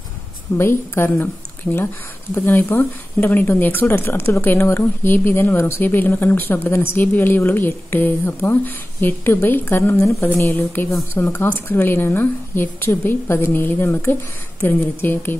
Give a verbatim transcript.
By கர்ணம். ஓகேங்களா? பார்த்தீங்கன்னா இப்போ என்ன பண்ணிட்டு வந்து எக்ஸோட அடுத்த அடுத்த பக்கம் என்ன வரும்? ஏபி தானே வரும். ஸோ ஏபி எல்லாமே கண்டுபிடிச்சோம் அப்படி தானே. ஏபி வேல்யூ எவ்வளவு? எட்டு. அப்போ எட்டு பை கர்ணம் தானே பதினேழு. ஓகேவா? ஸோ நம்ம காசுக்கு வேல்யூ என்னன்னா எட்டு பை பதினேழு. இது நமக்கு தெரிஞ்சிருச்சு. ஓகே.